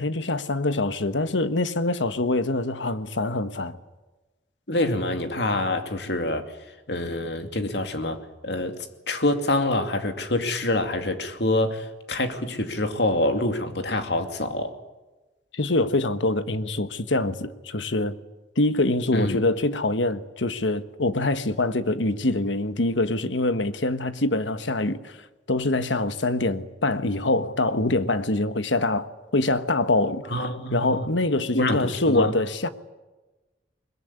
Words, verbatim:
天就下三个小时，但是那三个小时我也真的是很烦很烦。为什么你怕就是，嗯，这个叫什么？呃，车脏了，还是车湿了，还是车开出去之后路上不太好走？其实有非常多个因素是这样子，就是第一个因素，我觉得嗯最讨厌就是我不太喜欢这个雨季的原因。第一个就是因为每天它基本上下雨都是在下午三点半以后到五点半之间会下大会下大暴雨，然后啊，那个时间段是那不行啊。我的下